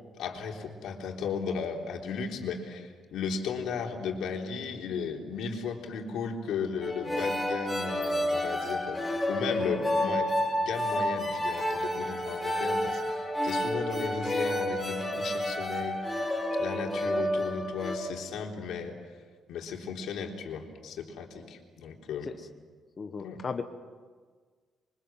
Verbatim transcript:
Après, il faut pas t'attendre à, à du luxe, mais le standard de Bali, il est mille fois plus cool que le, le bas de gamme, on va dire, ou même le ouais, gamme moyenne, je dirais, pour les Européens. T'es souvent dans les rizières avec tes petits couchers de soleil, la nature autour de toi, c'est simple, mais, mais c'est fonctionnel, tu vois, c'est pratique. Donc, euh, C'est- Mhm. Ah ben,